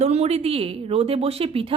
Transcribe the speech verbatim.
চাদর মুড়ি দিয়ে রোদে বসে পিঠা